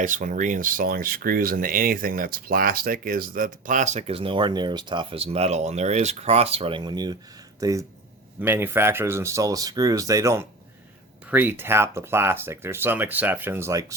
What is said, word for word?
when reinstalling screws into anything that's plastic is that the plastic is nowhere near as tough as metal, and there is cross-threading. When you the manufacturers install the screws, they don't pre-tap the plastic. There's some exceptions like